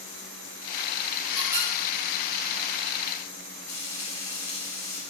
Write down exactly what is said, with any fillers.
(no speech)